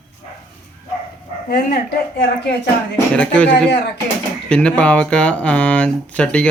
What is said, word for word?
എന്നിട്ട് ഇറക്കി വെച്ചാൽ മതി. ഇറക്കി വെച്ചിട്ട് പിന്നെ പാവക്ക ചട്ടിക്ക്